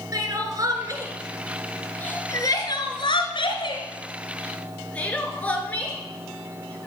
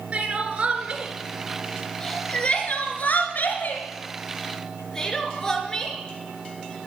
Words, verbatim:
They don't love me. They don't love me. They don't love me.